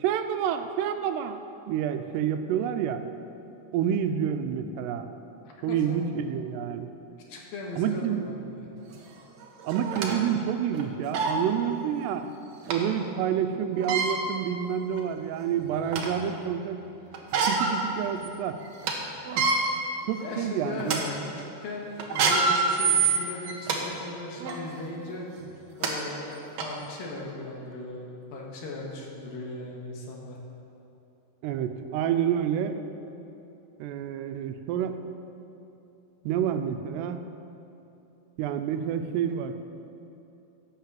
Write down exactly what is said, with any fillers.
Kerem baba, Kerem baba diye şey yapıyorlar ya, onu izliyorum mesela. Çok ilginç geliyor yani. Ama çizgi, ama çizgi çok ilginç ya, anlamıyorsun ya. Orada bir paylaşım, bir anlatım bilmem ne var yani, barajlarda çalışan küçük küçük yaratıklar. Çok şey yani. Evet, aynen öyle. Ee, sonra ne var mesela? Yani mesela şey var.